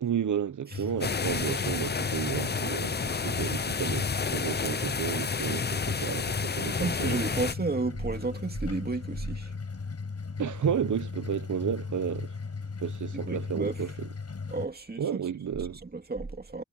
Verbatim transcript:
Muy buenos exactement, la collaboration avec les pays Ah, parce que j'avais pensé à- pour les entrées, c'était des briques aussi. Ouais, briques, ça peut pas être mauvais, après, heu, c'est pas si Des simple à briques faire ou quoi, bœuf. je Ah si, ça, Ah, briques, c'est c'est bœuf. simple à faire, on peut en faire